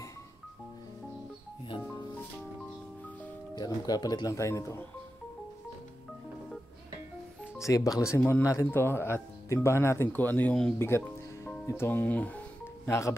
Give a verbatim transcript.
Yan. Kaya magkapalit lang tayo nito. Sige, baklasin muna natin to at timbangan natin kung ano yung bigat nitong nakakabit